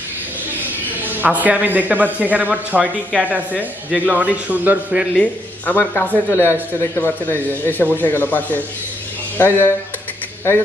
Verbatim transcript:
আজকে আমি দেখতে পাচ্ছি এখানে আমার ছয়টি ক্যাট আছে যেগুলো অনেক সুন্দর ফ্রেন্ডলি। আমার কাছে চলে আসছে, দেখতে পাচ্ছেন, এই যে এসে বসে গেল পাশে। এই যে